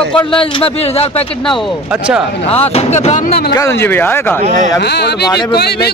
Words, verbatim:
Cold इसमें बीस हजार पैकेट ना हो। अच्छा हाँ, सबके दाम ना मिला। क्या संजीव भैया आएगा? अभी कोई भी